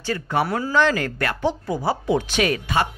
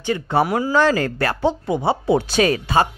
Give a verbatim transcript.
রাজ্যের গ্রামোন্নয়নে ব্যাপক প্রভাব পড়ছে।